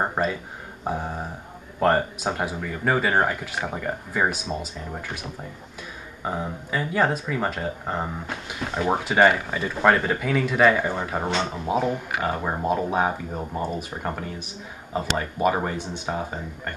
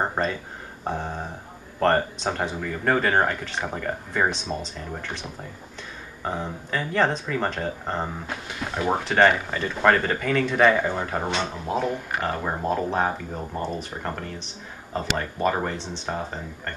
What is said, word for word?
right? Uh, but sometimes when we have no dinner, I could just have like a very small sandwich or something. Um, and yeah, that's pretty much it. Um, I worked today. I did quite a bit of painting today. I learned how to run a model. Uh, we're a model lab. We build models for companies of like waterways and stuff, and I